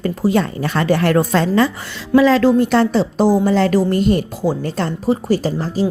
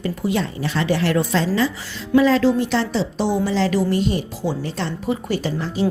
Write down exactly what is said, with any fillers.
เป็นผู้ใหญ่นะคะ The Hierophant นะมาแลดูมีการเติบโตมาแลดูมีเหตุผลในการพูดคุยกันมากยิ่ง